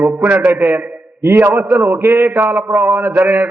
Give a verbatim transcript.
ఒప్పినట్టయితే ఈ అవస్థలు ఒకే కాల ప్రవాహం జరిగిన